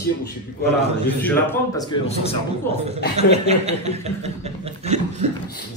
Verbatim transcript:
Ou je sais plus quoi. Voilà, je, je vais la prendre parce qu'on s'en sert beaucoup en fait.